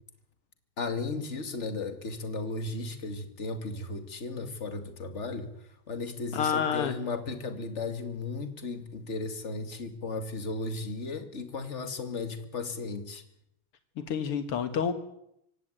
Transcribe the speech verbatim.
Além disso, né, da questão da logística de tempo e de rotina fora do trabalho, o anestesista tem Ah, uma aplicabilidade muito in- interessante com a fisiologia e com a relação médico-paciente. entendi então. Então.